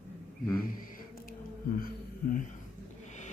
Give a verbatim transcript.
Hmm. Hmm. Hmm.